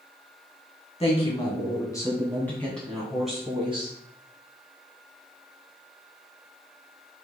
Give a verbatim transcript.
Thank you, my Lord, said the mendicant in a hoarse voice.